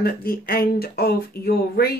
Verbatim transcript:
the end of your read.